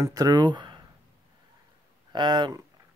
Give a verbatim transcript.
through. Um,